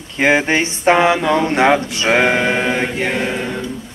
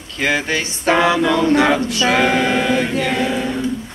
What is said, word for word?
Kiedyś stanął nad brzegiem